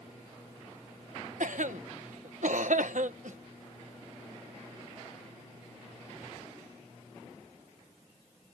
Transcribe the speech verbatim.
(no speech)